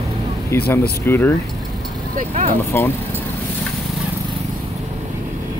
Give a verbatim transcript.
He's on the scooter, like, oh. on the phone.